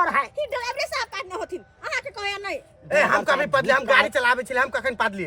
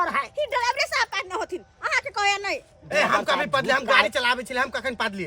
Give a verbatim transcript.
है ई ड्राइवर से पाद न होथिन अहाँ के कहे नहीं ए हम कभी पदले हम गाड़ी चलावे छिले हम कखन पादली